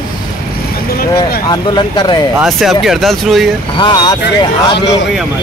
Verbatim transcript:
आंदोलन कर रहे हैं। आज से आपकी हड़ताल शुरू हुई है? हाँ, आज से आज हो गई हमारी।